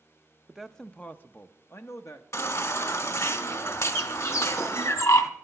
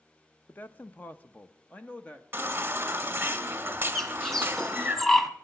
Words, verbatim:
But that's impossible. I know that.